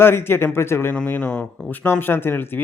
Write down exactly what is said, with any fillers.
ಎಲ್ಲ ರೀತಿಯ ಟೆಂಪರೇಚರ್ಗಳು ನಮಗೇನು ಉಷ್ಣಾಂಶ ಅಂತ ಏನು ಹೇಳ್ತೀವಿ